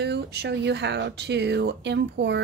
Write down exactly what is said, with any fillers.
show you how to import